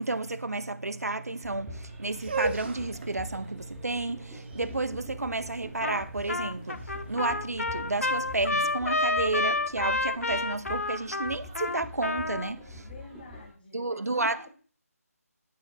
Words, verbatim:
Então, você começa a prestar atenção nesse padrão de respiração que você tem. Depois, você começa a reparar, por exemplo, no atrito das suas pernas com a cadeira, que é algo que acontece no nosso corpo que a gente nem se dá conta, né? Do, do ato...